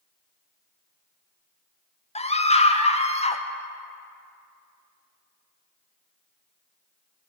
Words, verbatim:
(no speech)